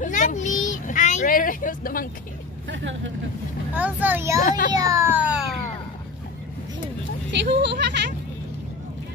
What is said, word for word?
Not me. I. Ray Ray was the monkey. Also Yo-Yo. See who who ha ha.